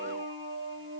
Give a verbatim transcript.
(no speech)